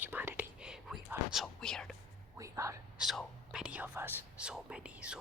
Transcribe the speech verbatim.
humanity, we are so weird. We are so many of us, so many, so